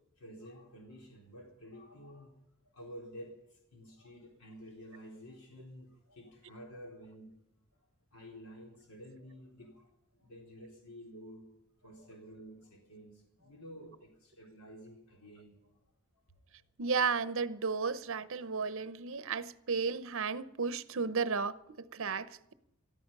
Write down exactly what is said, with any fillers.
present condition, but predicting our deaths instead, and the realization hit harder when eye line suddenly dipped dangerously low for several seconds below stabilizing again. Yeah, and the doors rattled violently as pale hand pushed through the rock cracks.